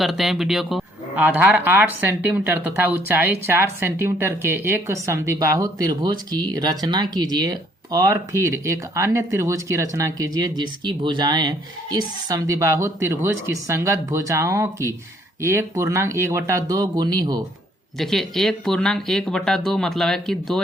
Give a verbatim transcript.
करते हैं वीडियो को। आधार आठ सेंटीमीटर तथा ऊंचाई चार सेंटीमीटर के एक समद्विबाहु त्रिभुज की रचना कीजिए और फिर एक अन्य त्रिभुज की रचना कीजिए जिसकी भुजाएं इस समद्विबाहु त्रिभुज की संगत भुजाओं की एक पूर्णांक एक बटा दो गुनी हो। देखिए एक पूर्णांक एक बटा दो मतलब है कि दो